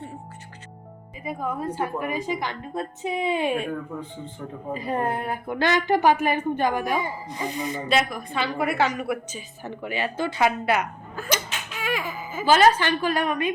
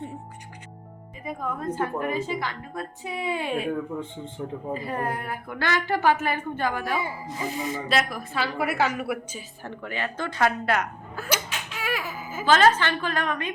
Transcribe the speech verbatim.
দেখো এখন স্নান করে এসে কান্না করছে। হ্যাঁ রাখো না, একটা পাতলা এরকম জামা দাও। দেখো স্নান করে কান্না করছে, স্নান করে এত ঠান্ডা। বলো স্নান করলাম আমি।